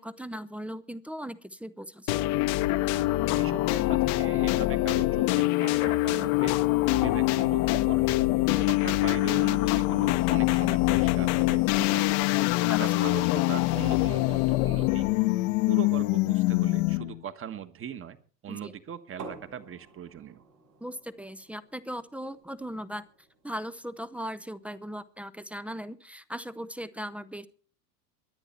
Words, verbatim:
কথা না বললেও কিন্তু অনেক কিছুই বোঝা যায়। আচ্ছা, হঠাৎ করে এইভাবে কারো চোখে বিবেক সংযত করবে, বাইরেও জীবনে অনেক সময় পরিষ্কার হবে। তারা সফলতা অভিজ্ঞতা উন্নতি পুরো গল্প বুঝতে হলে শুধু কথার মধ্যেই নয়, জি, অন্যদিকেও খেয়াল রাখাটা বেশ প্রয়োজনীয়। বুঝতে পেরেছি। আপনাকে অসংখ্য ধন্যবাদ। ভালো শ্রোতা হওয়ার যে উপায়গুলো আপনি আমাকে জানালেন, আশা করছি এতে আমার বেশ